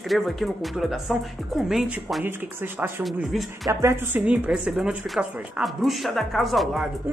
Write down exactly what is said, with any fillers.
inscreva aqui no Cultura da Ação e comente com a gente o que você está achando dos vídeos e aperte o sininho para receber notificações. A Bruxa da Casa ao Lado.